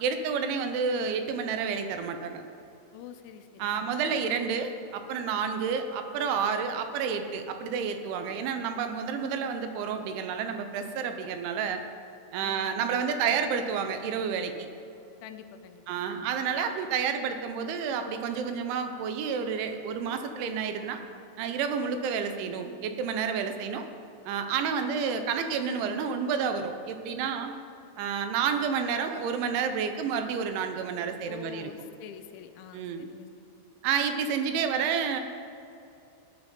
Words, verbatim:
எடுத்த உடனே வந்து எட்டு மணி நேரம் வேலை தர மாட்டாங்க. ஓ! சரி, சரி. ஆ முதல்ல இரண்டு, அப்புறம் நான்கு, அப்புறம் ஆறு, அப்புறம் எட்டு அப்படிதான் ஏத்துவாங்க. ஏன்னா நம்ம முதல் முதல்ல வந்து போறோம் அப்படிங்கிறனால, நம்ம ஃப்ரெஷர் அப்படிங்கிறனால, ஆ நம்மள வந்து தயார்படுத்துவாங்க இரவு வேலைக்கு. கண்டிப்பா, ஆ கண்டிப்பா. அதனால அப்படி தயார்படுத்தும்போது, அப்படி கொஞ்சம் கொஞ்சமா போயி ஒரு ரெ ஒரு மாசத்துல என்ன ஆயிருதுன்னா, அ இரவு முழுக்க வேலை செய்யணும். எட்டு மணி நேரம் வேலை செய்யணும். அ ஆனா வந்து கணக்கு என்னன்னு வரும்னா ஒன்பதா வரும். எப்படின்னா, அ நான்கு மணி நேரம், ஒரு மணி நேரம் பிரேக்கு, மறுபடியும் ஒரு நான்கு மணி நேரம் செய்ற ஓ! மாரி இருக்கும். சரி, சரி. ஆ ம். சரிங்க, சரிங்க. ஆ இப்படி செஞ்சுட்டே வரேன்.